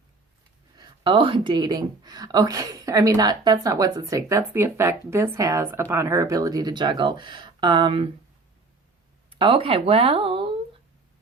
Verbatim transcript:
Oh, dating. Okay. I mean, not that's not what's at stake. That's the effect this has upon her ability to juggle. Um, okay, well,